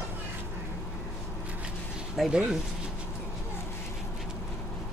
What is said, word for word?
They do.